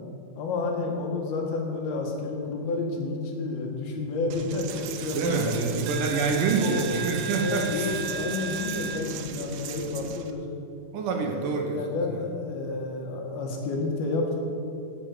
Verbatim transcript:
Ama hani onu zaten böyle askeri kurumlar için hiç düşünmeye bile değil mi? Bu kadar yaygın ki. Olabilir, doğru diyorsun. Yani ben e, askerlikte yaptım.